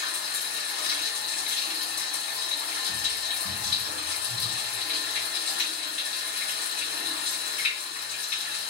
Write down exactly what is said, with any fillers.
(no speech)